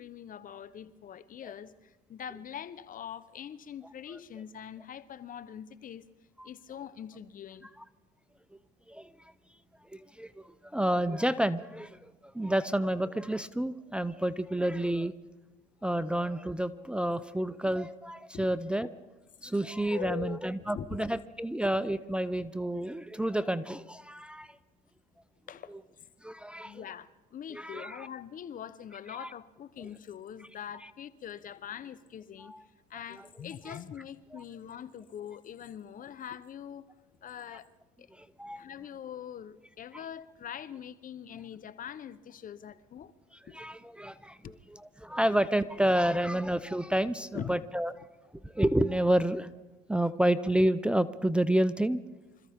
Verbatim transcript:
dreaming about it for years. The blend of ancient traditions and hypermodern cities is so intriguing. Uh, Japan, that's on my bucket list too. I'm particularly uh, drawn to the uh, food culture there. Sushi, ramen, tempura. Could happily uh, eat my way to, through the country. Yeah, me too. I have been watching a lot of cooking shows that feature Japanese cuisine, and it just makes me want to go even more. Have you, uh, have you ever tried making any Japanese dishes at home? I've attempted uh, ramen a few times, but uh, it never uh, quite lived up to the real thing.